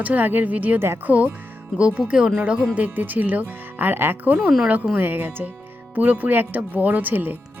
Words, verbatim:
বছর আগের ভিডিও দেখো, গোপুকে অন্যরকম দেখতে ছিল আর এখন অন্যরকম হয়ে গেছে, পুরোপুরি একটা বড় ছেলে।